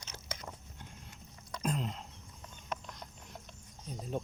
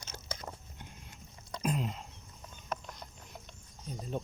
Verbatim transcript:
Yan,